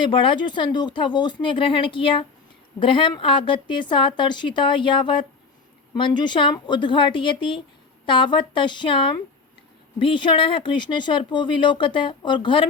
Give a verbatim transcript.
बड़ा जो संदूक था वो उसने ग्रहण किया। ग्रहम आगत्य सा तर्षिता यावत् मंजुषाम उद्घाटयति तावत् तस्याम भीषणः कृष्णसर्पो विलोकत। और घर